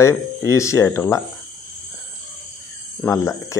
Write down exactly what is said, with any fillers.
easy ആയിട്ടുള്ള നല്ല